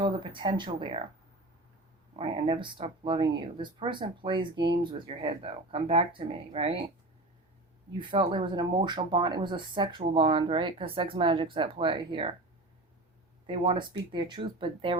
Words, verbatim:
the potential there. Right? I never stopped loving you. This person plays games with your head, though. Come back to me, right? You felt there was an emotional bond. It was a sexual bond, right? Because sex magic's at play here. They want to speak their truth, but they're